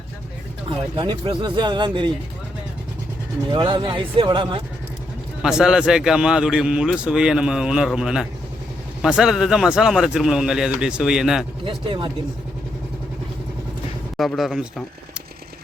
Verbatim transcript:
தனி ஃப்ரெஷ்னஸே அதெல்லாம் தெரியும். நீங்கள் எவ்வளோ ஐஸே விடாமல் மசாலா சேர்க்காமல் அதோடைய முழு சுவையை நம்ம உணர்றோம்லண்ணே. மசாலா தான் மசாலா மறைச்சிரும்ல உங்களே, அதோடைய சுவை என்ன டேஸ்ட்டே மாற்றிடும். சாப்பிட ஆரம்பிச்சிட்டோம்.